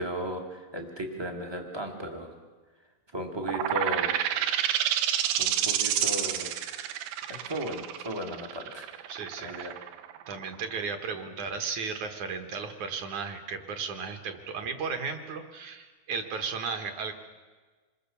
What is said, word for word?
el tifle en vez del pan, pero fue un poquito, un poquito, fue bueno, fue bueno la parte. Sí, sí. También te quería preguntar así referente a los personajes, ¿qué personajes te gustó? A mí, por ejemplo, el personaje al